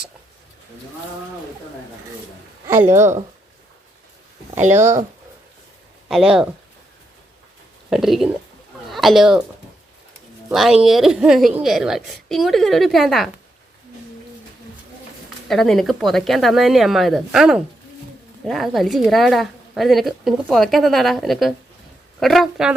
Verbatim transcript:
Hello hello hello കേട്ടിരിക്കുന്നു. Hello ഭയങ്കര ഭയങ്കര ഇങ്ങോട്ട് കയറി ഒരു ഭ്രാന്താ. എടാ നിനക്ക് പുതയ്ക്കാൻ തന്ന തന്നെ അമ്മ ഇത് ആണോ? എടാ അത് വലിച്ചു കീറാടാ. അത് നിനക്ക് നിനക്ക് പുതയ്ക്കാൻ തന്നാടാ നിനക്ക് കേട്ടോ.